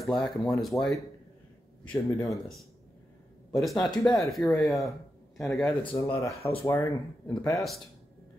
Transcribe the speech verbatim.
black and one is white, you shouldn't be doing this. But it's not too bad if you're a uh, kind of guy that's done a lot of house wiring in the past.